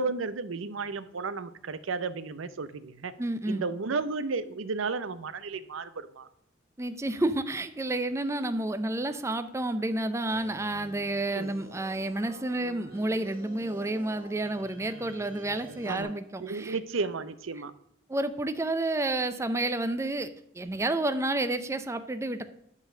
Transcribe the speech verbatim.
உணவுங்கிறது வெளிமாநிலம் போனா நமக்கு கிடைக்காது அப்படிங்கிற மாரி சொல்றீங்க. ம், இந்த ம். உணவுன்னு இதனால நம்ம மனநிலை மாறுபடுமா? நிச்சயமா. இதுல என்னன்னா, நம்ம ஒ நல்லா சாப்பிட்டோம் அப்டின்னா தான், ந அது அந்த ம் அ என் மனசு, மூளை ரெண்டுமே ஒரே மாதிரியான ஒரு நேர்கோட்ல வந்து வேலை செய்ய ஆமா. ஆரம்பிக்கும். நி நிச்சயமா, நிச்சயமா. ஒரு புடிக்காத சமையல வந்து என்னைக்காவது ஒரு நாள் எதேர்ச்சியா சாப்பிட்டுட்டு விட்டுற